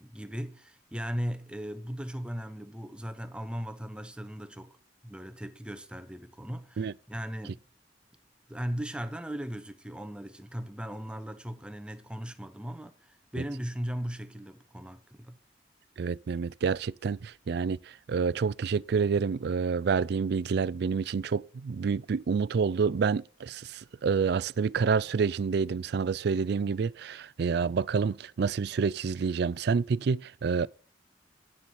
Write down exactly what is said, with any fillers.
gibi. Yani e, bu da çok önemli. Bu zaten Alman vatandaşlarının da çok böyle tepki gösterdiği bir konu. Değil mi? Yani Ki- yani dışarıdan öyle gözüküyor onlar için. Tabii ben onlarla çok hani net konuşmadım ama benim Evet. düşüncem bu şekilde bu konu hakkında. Evet Mehmet, gerçekten yani e, çok teşekkür ederim. E, verdiğim bilgiler benim için çok büyük bir umut oldu. Ben s- s- e, aslında bir karar sürecindeydim, sana da söylediğim gibi. Ya bakalım nasıl bir süreç izleyeceğim. Sen peki e,